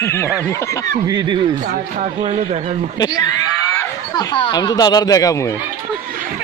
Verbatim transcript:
video আমি তো দাদার দেখাম